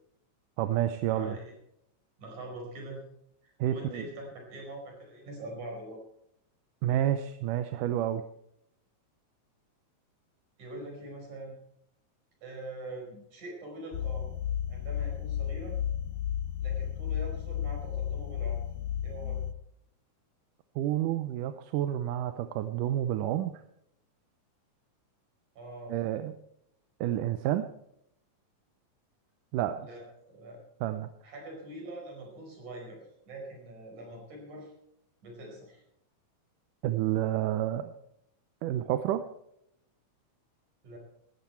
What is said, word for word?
طب ماشي يلا. تعالى ايه، نخبط كده، هيت وانت مي. يفتح لك ايه موقع كده، ايه نسأل بعض برضه. ماشي ماشي حلو قوي. يقول لك ايه مثلا، آه شيء طويل القامة عندما يكون صغيرا لكن طوله يقصر مع تقدمه بالعمر، ايه هو؟ طوله يقصر مع تقدمه بالعمر. اه. آه الإنسان. لا. لا لا. استنى. حاجة طويلة لما تكون صغير لكن آه، لما بتكبر بتقصر. ال- الحفرة. لا.